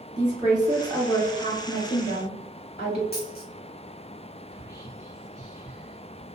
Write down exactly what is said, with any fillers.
These bracelets are worth half my kingdom. I do.